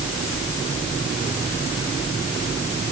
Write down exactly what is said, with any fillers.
(no speech)